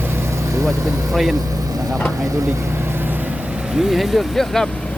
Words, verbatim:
หรือว่าจะเป็นเฟรนนะครับไฮดรอลิกมีให้เลือกเยอะครับ